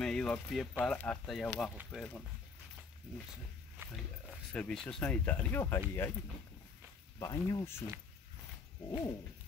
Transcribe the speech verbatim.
Me he ido a pie para hasta allá abajo, pero no sé. Hay servicios sanitarios, ahí hay baños. Oh.